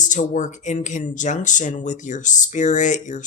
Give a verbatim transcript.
to work in conjunction with your spirit, your